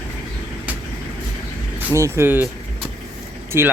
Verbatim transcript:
นี่คือ